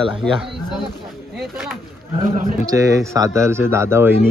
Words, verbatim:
चला या आमचे सातारचे दादा वहिनी